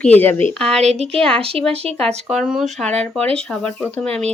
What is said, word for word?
শুকিয়ে যাবে। আর এদিকে আশিবাসি কাজকর্ম সারার পরে সবার প্রথমে আমি